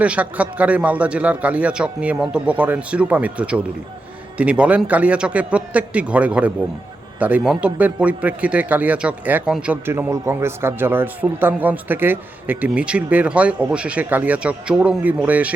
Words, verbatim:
সাক্ষাৎকারে মালদা জেলার কালিয়াচক নিয়ে মন্তব্য করেন শিরূপা মিত্র চৌধুরী। তিনি বলেন, কালিয়াচকে প্রত্যেকটি ঘরে ঘরে বোম। তার এই মন্তব্যের পরিপ্রেক্ষিতে কালিয়াচক এক অঞ্চল তৃণমূল কংগ্রেস কার্যালয়ের সুলতানগঞ্জ থেকে একটি মিছিল বের হয়। অবশেষে কালিয়াচক চৌরঙ্গি মোড়ে এসে